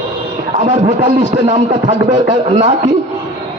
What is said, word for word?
আমার ভোটার লিস্টে নামটা থাকবে না কি?